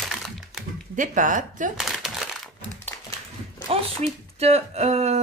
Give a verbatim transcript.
des pâtes. Ensuite, euh,